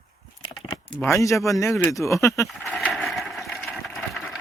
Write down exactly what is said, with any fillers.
많이 잡았네 그래도.